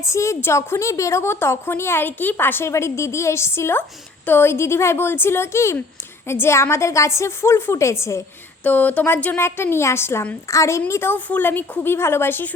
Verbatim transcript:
যখনই বেরোবো তখনই আর কি পাশের বাড়ির দিদি এসেছিলো। তো ওই দিদিভাই বলছিল কি যে আমাদের গাছে ফুল ফুটেছে, তো তোমার জন্য একটা নিয়ে আসলাম। আর এমনিতেও ফুল আমি খুবই ভালোবাসি।